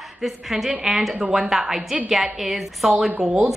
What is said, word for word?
This pendant and the one that I did get is solid gold.